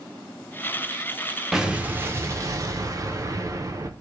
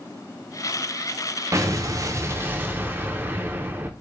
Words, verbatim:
(no speech)